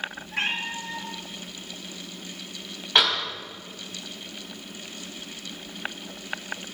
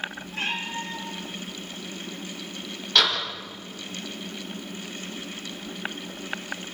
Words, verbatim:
(no speech)